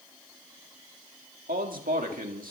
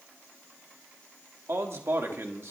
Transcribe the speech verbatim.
Odds bodikins.